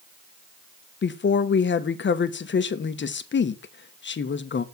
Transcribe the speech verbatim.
Before we had recovered sufficiently to speak, she was gone.